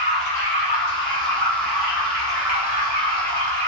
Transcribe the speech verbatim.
(no speech)